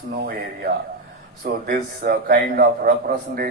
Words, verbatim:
snow area. So this uh, kind of representation